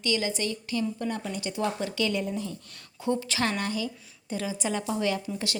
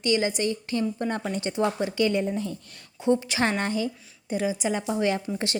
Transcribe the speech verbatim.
तेलाचा एक थेंब पण आपण याच्यात वापर केलेला नाही. खूप छान आहे. तर चला पाहूया आपण कसे